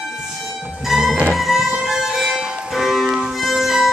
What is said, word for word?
(no speech)